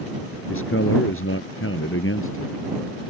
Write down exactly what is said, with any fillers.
His color is not counted against him.